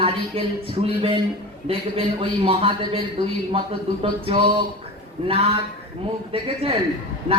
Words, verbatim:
নারিকেল ছুলবেন, দেখবেন ওই মহাদেবের দুই মতো দুটো চোখ, নাক, মুখ দেখেছেন?